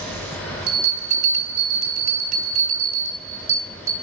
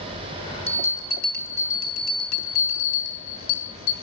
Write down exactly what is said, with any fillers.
(no speech)